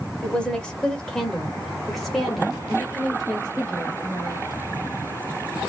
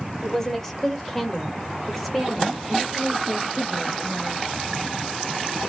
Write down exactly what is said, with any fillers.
It was an exquisite candor, expanding, infinitely transfiguring to her.